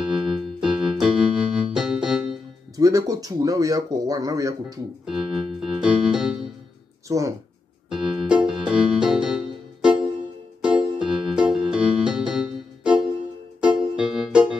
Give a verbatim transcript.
We be ko two, now we are ko one, now we are ko two. So on.